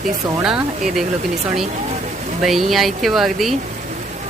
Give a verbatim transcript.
ਤੇ ਸੋਹਣਾ ਇਹ ਦੇਖ ਲਓ ਕਿੰਨੀ ਸੋਹਣੀ ਬਈ ਆ ਇੱਥੇ ਵਗਦੀ